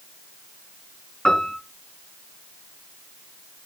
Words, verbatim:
(no speech)